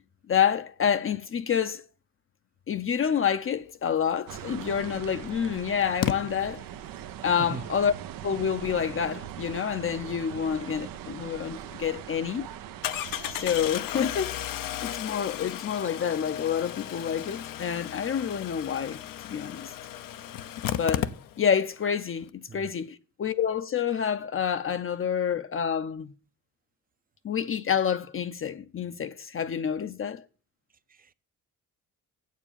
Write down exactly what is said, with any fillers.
That and it's because if you don't like it a lot, if you're not like, mm, yeah, I want that, um, other people will be like that, you know, and then you won't get won't get any. So it's more it's more like that. Like a lot of people like it, and I don't really know why, to be honest. But yeah, it's crazy. It's crazy. We also have uh, another. Um, we eat a lot of insect insects. Have you noticed that?